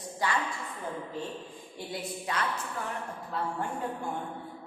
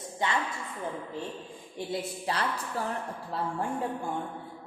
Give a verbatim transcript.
starch સ્વરૂપે એટલે starch કણ અથવા મંડ કણ